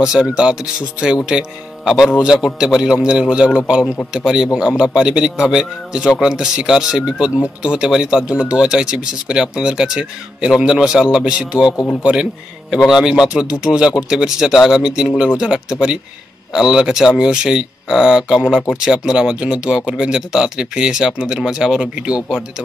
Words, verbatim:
আমি তাড়াতাড়ি সুস্থ হয়ে উঠে আবার রোজা করতে পারি, রমজানের রোজাগুলো পালন করতে পারি এবং আমরা পারিবারিকভাবে যে চক্রান্তের শিকার সেই বিপদ মুক্ত হতে পারি, তার জন্য দোয়া চাইছি বিশেষ করে আপনাদের কাছে। এই রমজান মাসে আল্লাহ বেশি দোয়া কবুল করেন এবং আমি মাত্র দুটো রোজা করতে পেরেছি, যাতে আগামী দিনগুলো রোজা রাখতে পারি। আল্লাহর কাছে আমিও সেই কামনা করছি। আপনারা আমার জন্য দোয়া করবেন যাতে তাড়াতাড়ি ফিরে এসে আপনাদের মাঝে আবারও ভিডিও উপহার দিতে